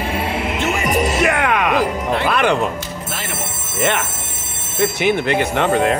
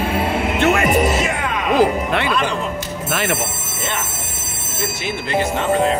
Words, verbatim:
Do it! Yeah! Ooh, nine a lot of them. them. Nine of them. Yeah. fifteen, the biggest number there.